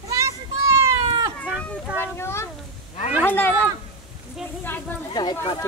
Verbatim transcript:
Này đó.